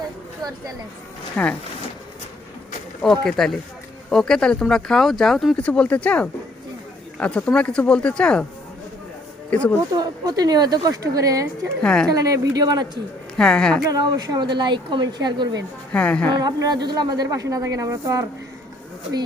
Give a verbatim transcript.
হ্যাঁ ওকে তাহলে ওকে তাহলে তোমরা খাও যাও। তুমি কিছু বলতে চাও? আচ্ছা তোমরা কিছু বলতে চাও? কিছু প্রতিনিয়ত কষ্ট করে চ্যানেলে ভিডিও বানাচ্ছি, হ্যাঁ হ্যাঁ আপনারা অবশ্যই আমাদের লাইক কমেন্ট শেয়ার করবেন। হ্যাঁ হ্যাঁ আপনারা যদি আমাদের পাশে না থাকেন আমরা তো আর